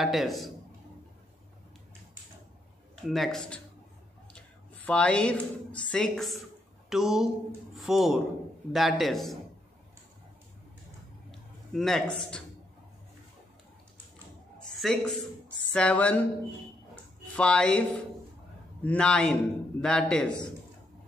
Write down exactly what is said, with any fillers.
that is next five six two four, that is next six seven five nine, that is